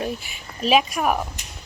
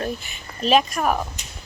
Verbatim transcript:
লেখা